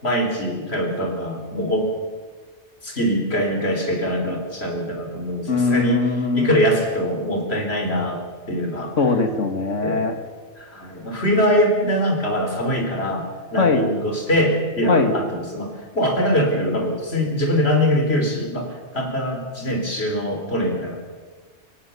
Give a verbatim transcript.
毎日通ったらもう月にいっかいにかいしか行かなくなっちゃうからもうさすがにいくら安くてももったいないなっていうのがそうですよね。冬の間なんかまだ寒いからランニングをしてっていうのがあったんですが、もう暖かくなってくると普通に自分でランニングできるし、まあ、簡単な一年中のトレーニング